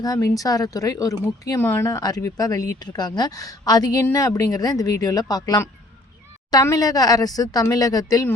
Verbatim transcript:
மின்சாரத்துறை ஒரு முக்கியமான அறிவிப்பை வெளியிட்டிருக்காங்க. அது என்ன அப்படிங்கிறத இந்த வீடியோவில் பார்க்கலாம். தமிழக அரசு தமிழகத்தில்